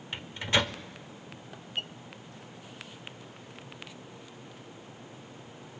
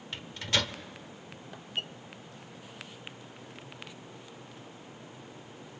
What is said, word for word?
(no speech)